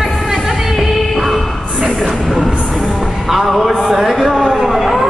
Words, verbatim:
Segra. Arroz Segra.